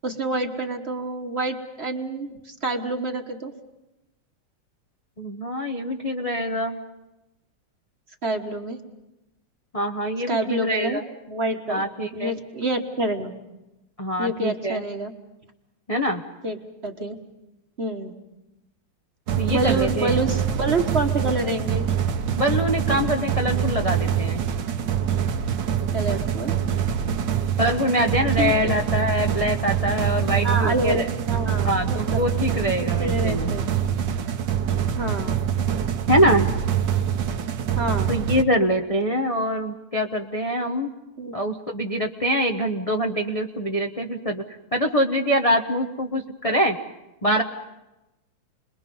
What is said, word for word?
उसने व्हाइट पहना तो व्हाइट एंड स्काई ब्लू में रखे तो हाँ ये भी ठीक रहेगा। स्काई ब्लू में हाँ हाँ ये स्काई भी ब्लू ठीक रहेगा। व्हाइट हाँ ठीक है, ये अच्छा रहेगा। हाँ ये भी ठीक अच्छा है रहेगा, है ना। ठीक कहते हैं। हम्म ये कर देते हैं। बलून बलून कौन से कलर रहेंगे? बलून एक काम करते हैं, कलरफुल लगा देते हैं। कलरफुल कलरफुल में आते हैं ना, रेड आता है, ब्लैक आता है और व्हाइट हाँ, हाँ तो वो ठीक रहेगा। हाँ है ना। हाँ तो ये कर लेते हैं। और क्या करते हैं हम, उसको बिजी रखते हैं एक घंटे दो घंटे के लिए, उसको बिजी रखते हैं। फिर सब मैं तो सोच रही थी यार रात में उसको कुछ करें बारह